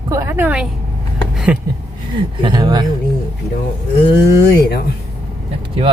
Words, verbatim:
กลัวหน่อยพี่น้องนี่พี่น้องเอ้ยเนาะ